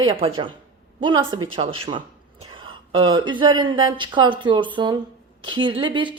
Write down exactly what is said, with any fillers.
yapacağım. Bu nasıl bir çalışma? Ee, üzerinden çıkartıyorsun. Kirli bir